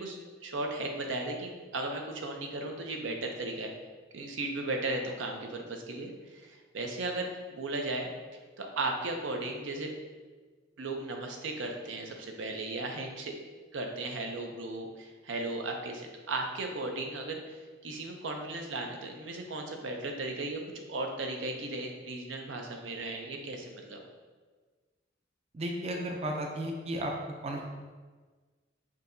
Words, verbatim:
कुछ short hack बताया था कि अगर मैं कुछ और नहीं कर रहा हूँ तो ये बेटर तरीका है, क्योंकि सीट पे बैठा रहता हूँ काम के पर्पज़ के लिए। वैसे अगर बोला जाए तो आपके अकॉर्डिंग जैसे लोग नमस्ते करते हैं सबसे पहले या हैंडशेक करते हैं, हेलो ब्रो, हेलो आप कैसे हैं? तो आपके अकॉर्डिंग अगर किसी में कॉन्फिडेंस लाना है तो इनमें से कौन सा बेटर तरीका है या कुछ और तरीका है कि रीजनल भाषा में रहें या कैसे मतलब? देखिए, अगर बात आती है कि आपको कॉन्फ